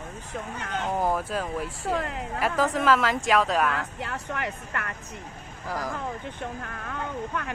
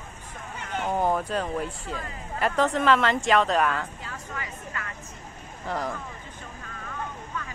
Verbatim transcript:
凶它。哦，这很危险。啊，都是慢慢教的啊。牙刷也是大忌。嗯。然后我就凶它，然后我话还。